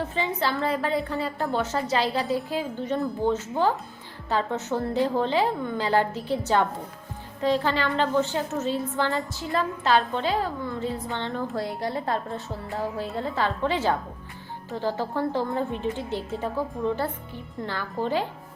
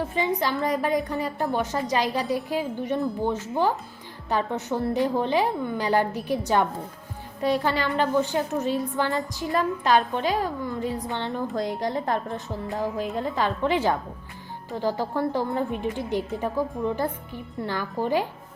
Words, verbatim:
তো ফ্রেন্ডস, আমরা এবার এখানে একটা বসার জায়গা দেখে দুজন বসবো, তারপর সন্ধে হলে মেলার দিকে যাব। তো এখানে আমরা বসে একটু রিলস বানাচ্ছিলাম, তারপরে রিলস বানানো হয়ে গেলে, তারপরে সন্ধ্যাও হয়ে গেলে তারপরে যাব। তো ততক্ষণ তোমরা ভিডিওটি দেখতে থাকো, পুরোটা স্কিপ না করে।